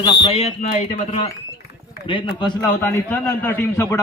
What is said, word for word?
प्रयत्न इथे मात्र प्रयत्न फसला होता आणि त्यानंतर टीम सपोर्ट